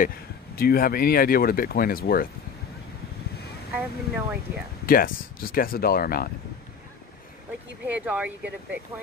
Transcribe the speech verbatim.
Do you have any idea what a Bitcoin is worth? I have no idea. Guess. Just guess a dollar amount. Like you pay a dollar, you get a Bitcoin?